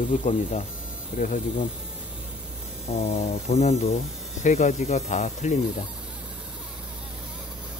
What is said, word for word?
입을 겁니다. 그래서 지금 어, 도면도 세 가지가 다 틀립니다.